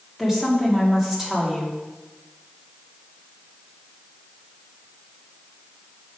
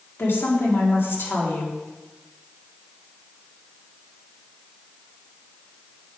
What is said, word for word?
There's something I must tell you."